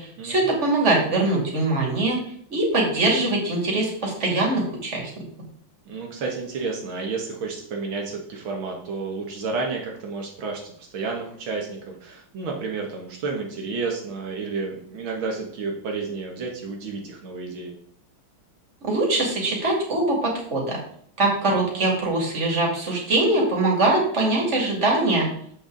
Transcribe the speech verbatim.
Все это помогает вернуть внимание и поддерживать интерес постоянных участников. Ну, кстати, интересно, а если хочется поменять все-таки формат, то лучше заранее как-то, может, спрашивать у постоянных участников, ну, например, там, что им интересно, или иногда все-таки полезнее взять и удивить их новой идеей. Лучше сочетать оба подхода. Так короткие опросы или же обсуждения помогают понять ожидания